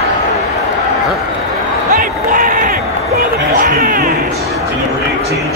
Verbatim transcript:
Huh? Hey, flag! For the flag! To number eighteen.